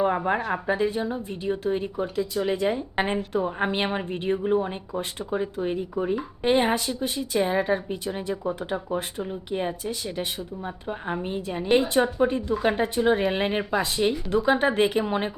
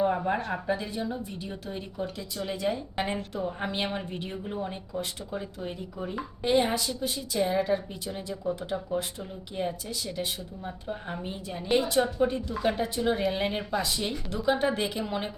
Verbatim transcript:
আবার আপনাদের জন্য ভিডিও তৈরি করতে চলে যাই। জানেন তো আমি আমার ভিডিওগুলো অনেক কষ্ট করে তৈরি করি। এই হাসি খুশি চেহারাটার পিছনে যে কতটা কষ্ট লুকিয়ে আছে সেটা শুধুমাত্র আমিই জানি। এই চটপটির দোকানটা ছিল রেল লাইনের পাশেই। দোকানটা দেখে মনে